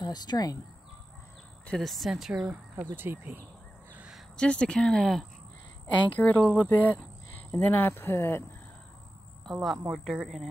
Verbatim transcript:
uh, string to the center of the teepee, just to kind of anchor it a little bit. And then I put a lot more dirt in it.